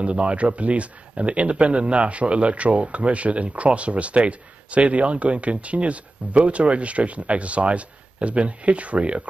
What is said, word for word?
The Nigeria Police and the Independent National Electoral Commission in Cross River State say the ongoing continuous voter registration exercise has been hitch-free across